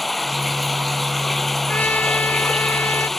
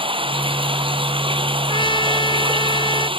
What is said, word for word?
(no speech)